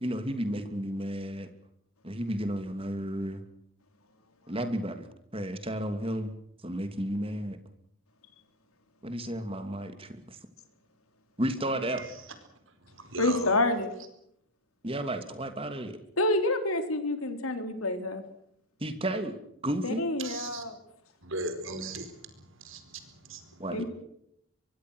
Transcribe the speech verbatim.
you know, he be making me mad, and he be getting on your nerve. And I be about to crash out on him for making you mad. What is that? My mic trips. Restart the app. Restart it. Yeah, like swipe out of it. Dude, get up here and see if you can turn the replays off. He can't. Goofy. Damn. Bet, let me see. What?